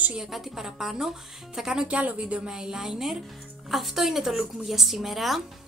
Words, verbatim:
για κάτι παραπάνω θα κάνω κι άλλο βίντεο με eyeliner. Αυτό είναι το look μου για σήμερα.